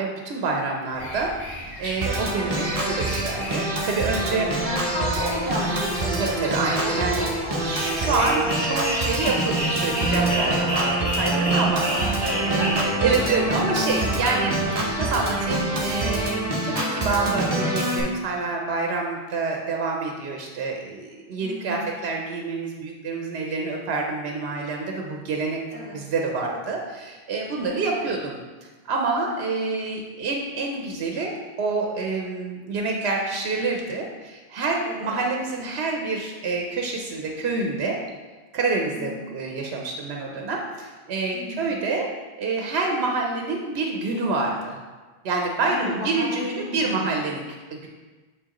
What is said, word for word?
Bütün bayramlarda e, o günleri gösterdi. Tabii önce mesela yani şu an çoğu şeyi yapılmış söyleyeceğim ama evet evet ama şey yani nasıl anlatayım? Ee, tabii bazı örneklerimiz hala bayramda devam ediyor işte yeni kıyafetler giymemiz, büyüklerimizin ellerini öperdim benim ailemde ve bu gelenek bizde de vardı. E, bunları yapıyordum. Ama e, en en güzeli o e, yemekler pişirilirdi. Her mahallemizin her bir e, köşesinde, köyünde, Karadeniz'de e, yaşamıştım ben o dönem. E, köyde e, her mahallenin bir günü vardı. Yani bayramın birinci günü bir mahallenin